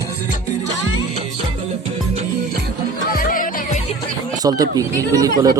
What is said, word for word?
আচলতে পিকনিক বুলি ক'লেতো